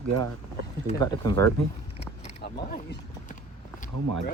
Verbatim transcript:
God, are you about to convert me? I might. Oh my God.